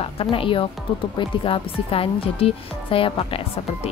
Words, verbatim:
kena yo tutupe dikehabisikan, jadi saya pakai seperti